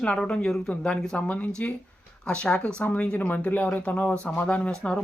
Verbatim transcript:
నడవడం జరుగుతుంది. దానికి సంబంధించి ఆ శాఖకు సంబంధించిన మంత్రులు ఎవరైతే ఉన్నారో సమాధానం ఇస్తున్నారు.